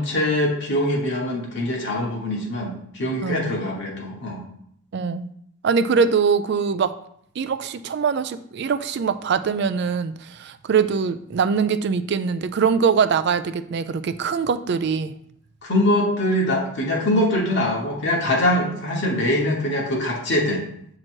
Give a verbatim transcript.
전체 비용에 비하면 굉장히 작은 부분이지만 비용이 꽤 응, 들어가 그래도. 어. 어. 아니, 그래도 그 막 일억씩, 천만 원씩, 일억씩 막 받으면은 그래도 남는 게 좀 있겠는데 그런 거가 나가야 되겠네. 그렇게 큰 것들이. 큰 것들이 나 그냥 큰 것들도 나오고 그냥 가장 사실 메인은 그냥 그 각재들.